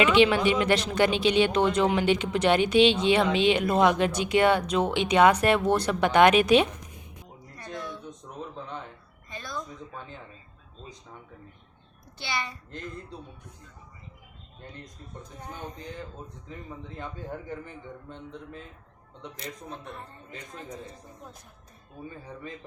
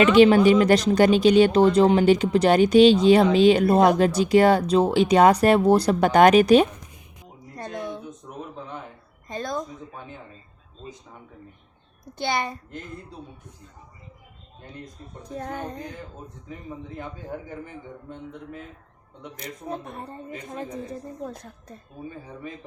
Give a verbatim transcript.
बैठ गए मंदिर में दर्शन करने के लिए। तो जो मंदिर के पुजारी थे ये हमें लोहागढ़ जी का जो इतिहास है वो सब बता रहे थे। हेलो, जो सरोवर बना है, हेलो, उसमें जो पानी आ रहा है वो स्नान करने क्या है, यही दो मुख्य चीज है। यानी इसकी प्रतिष्ठा होती है और जितने भी मंदिर यहाँ पे हर घर में घर में अंदर में मतलब डेढ़ सौ मंदिर है, डेढ़ सौ घर है, बोल सकते हैं, उनमें हर में